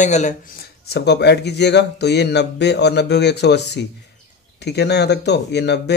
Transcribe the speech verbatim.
Angle है, सबको आप ऐड कीजिएगा तो ये नब्बे और नब्बे हो गया एक सौ अस्सी, ठीक है ना यहाँ तक। तो ये नब्बे